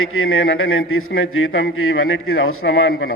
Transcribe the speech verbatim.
నేనంటే నేను తీసుకునే జీతంకి ఇవన్నిటికీ అవసరమా అనుకున్నా.